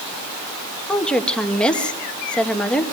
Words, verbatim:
"Hold your tongue, miss," said her mother.